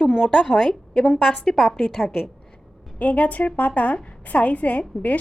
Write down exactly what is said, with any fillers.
একটু মোটা হয় এবং পাঁচটি পাপড়ি থাকে। এ গাছের পাতা সাইজে বেশ